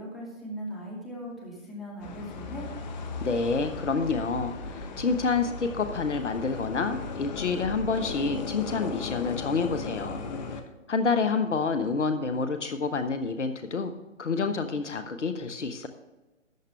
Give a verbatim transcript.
네, 그럼요. 칭찬 스티커판을 만들거나 일주일에 한 번씩 칭찬 미션을 정해보세요. 한 달에 한 번 응원 메모를 주고받는 이벤트도 긍정적인 자극이 될 수 있어요.